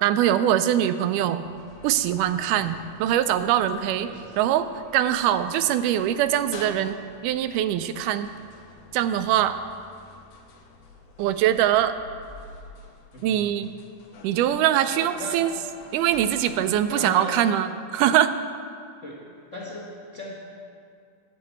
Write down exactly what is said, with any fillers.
男朋友或者是女朋友不喜欢看，然后他又找不到人陪，然后刚好就身边有一个这样子的人愿意陪你去看，这样的话，我觉得你你就让他去咯，因为你自己本身不想要看嘛。